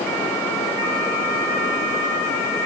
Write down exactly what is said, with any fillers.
(no speech)